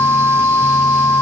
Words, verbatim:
(no speech)